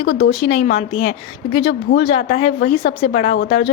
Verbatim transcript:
को दोषी नहीं मानती हैं, क्योंकि जो भूल जाता है वही सबसे बड़ा होता है और जो